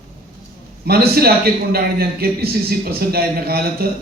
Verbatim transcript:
മനസ്സിലാക്കിക്കൊണ്ടാണ് ഞാൻ K P C C president ആയിരുന്ന കാലത്ത്